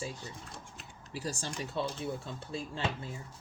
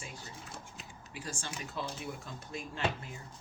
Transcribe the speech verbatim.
sacred, because something caused you a complete nightmare.